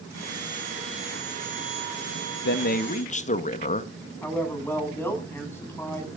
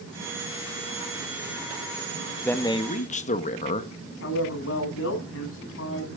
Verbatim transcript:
Then they reached the river. However well built and supplied